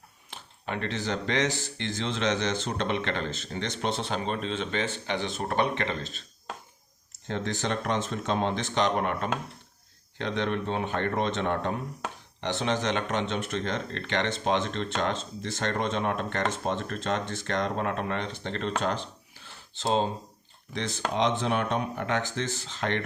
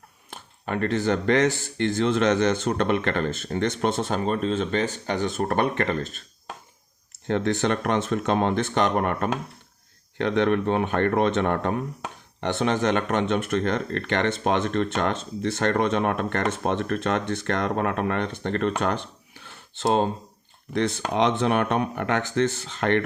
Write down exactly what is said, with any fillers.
and it is a base is used as a suitable catalyst. In this process I am going to use a base as a suitable catalyst. Here these electrons will come on this carbon atom. Here there will be one hydrogen atom. As soon as the electron jumps to here, it carries positive charge. This hydrogen atom carries positive charge, this carbon atom carries negative charge. So this oxygen atom attacks this hydrogen